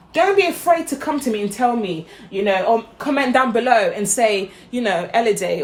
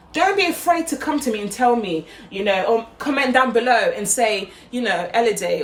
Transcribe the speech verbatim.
Don't be afraid to come to me and tell me, you know, or comment down below and say, you know, Elide,